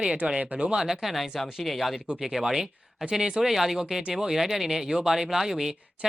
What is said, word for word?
တဲ့အတွက်လည်းဘလို့မှလက်ခံနိုင်စရာမရှိတဲ့ရာသီတစ်ခုဖြစ်ခဲ့ပါတယ်။အခြေအနေဆိုတဲ့ရာသီကိုကင်တင်ဖို့ United အနေနဲ့ Europa တွေဖလားယူပြီး